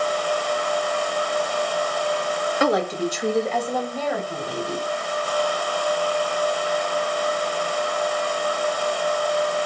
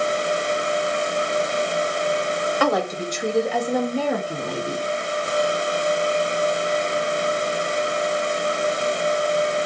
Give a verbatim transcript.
I like to be treated as an American lady.